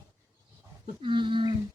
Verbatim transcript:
Mm.